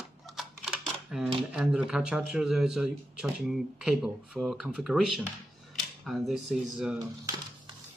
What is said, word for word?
And under the charger, there is a charging cable for configuration. And this is uh,